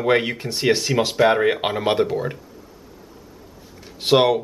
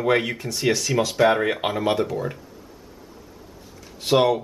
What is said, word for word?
where you can see a C MOS battery on a motherboard. So